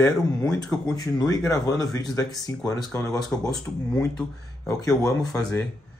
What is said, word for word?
Espero muito que eu continue gravando vídeos daqui a cinco anos, que é um negócio que eu gosto muito, é o que eu amo fazer.